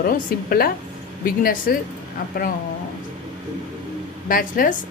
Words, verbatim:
வரும். சிம்பிளாக பிகினர்ஸு, அப்புறம் பேச்சுலர்ஸ்,